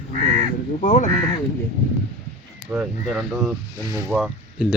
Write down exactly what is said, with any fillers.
இப்போ எவ்வளோ நண்டு இங்கே இப்போ இந்த நண்டு முந்நூறுரூவா இந்த